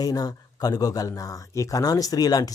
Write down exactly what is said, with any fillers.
అయినా కనుగోగలనా? ఈ కనాను స్త్రీ లాంటి